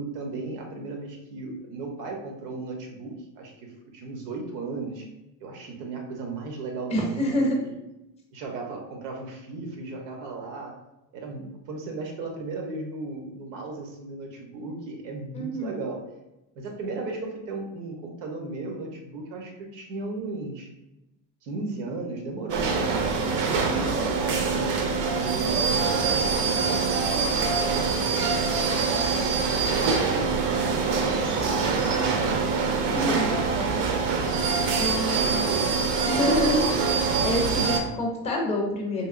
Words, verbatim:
também, a primeira vez que meu pai comprou um notebook, acho que eu tinha uns oito anos, eu achei também a coisa mais legal do mundo e jogava, comprava o FIFA e jogava lá. Era, quando você mexe pela primeira vez no, no mouse assim do notebook, é muito Uhum. legal. Mas a primeira vez que eu fui ter um, um computador meu, notebook, eu acho que eu tinha uns quinze anos, demorou um pouco. Eu tive computador primeiro.